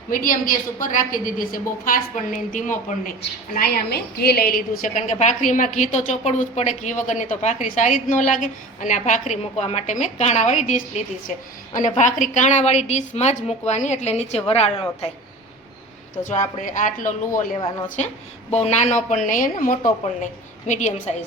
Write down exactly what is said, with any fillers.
Medium gas ઉપર રાખી દીધી છે, બહુ ફાસ્ટ પણ નહીં ધીમો પણ નહીં. અને અહીંયા મેં ઘી લઈ લીધું છે, કારણ કે ભાખરીમાં ઘી તો ચોપડવું જ પડે, ઘી વગરની તો ભાખરી સારી જ ન લાગે. અને આ ભાખરી મૂકવા માટે મેં કાણાવાળી ડીશ લીધી છે, અને ભાખરી કાણાવાળી ડીશમાં જ મૂકવાની, એટલે નીચે વરાળ ન થાય. તો જો આપણે આટલો લુવો લેવાનો છે, બહુ નાનો પણ નહીં અને મોટો પણ નહીં, મીડિયમ સાઇઝ.